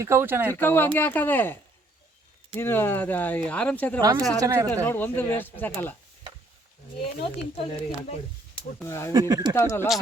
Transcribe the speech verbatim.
ಚಿಕ್ಕವು ಚೆನ್ನಾಗಿ ಚಿಕ್ಕವು ಹಂಗೆ ಹಾಕದೆ ನೀನು ಆರಾಮ್ಸೆ ನೋಡಿ ಒಂದು ವೇಸ್ಟ್ ಸಾಕಲ್ಲ ಏನೋ ತಿಂತಾರಲ್ಲ